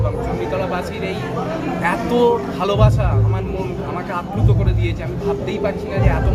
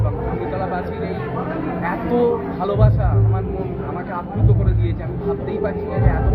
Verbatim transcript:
চণ্ডীতলাবাসীর এই এত ভালোবাসা আমার মন আমাকে আপ্লুত করে দিয়েছে। আমি ভাবতেই পারছি না যে এত